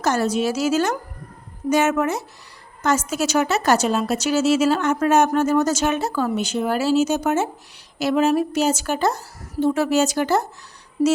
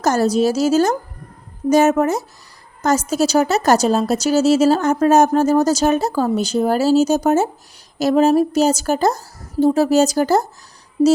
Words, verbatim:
কালো জিরে দিয়ে দিলাম। দেওয়ার পরে পাঁচ থেকে ছটা কাঁচা লঙ্কা চিড়ে দিয়ে দিলাম। আপনারা আপনাদের মতো ঝালটা কম বেশি বাড়িয়ে নিতে পারেন। এবার আমি পেঁয়াজ কাটা দুটো পেঁয়াজ কাটা